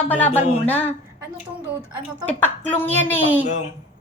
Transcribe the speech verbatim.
Balabal muna. Ano tong dude? Ano to? Tipaklong yan eh. Tipaklong.